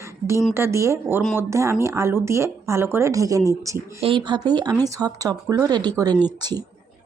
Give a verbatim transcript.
ডিমটা দিয়ে ওর মধ্যে আমি আলু দিয়ে ভালো করে ঢেকে নিচ্ছি। এইভাবেই আমি সব চপগুলো রেডি করে নিচ্ছি।